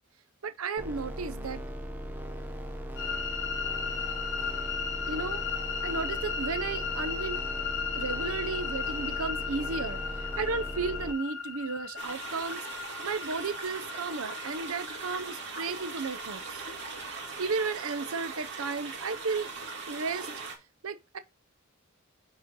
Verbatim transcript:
But I have noticed that, you know, I noticed that when I unwind regularly, waiting becomes easier. I don't feel the need to be rush outcomes. My body feels calmer, and that calm straight into my thoughts. Even when answered at times, I feel rest like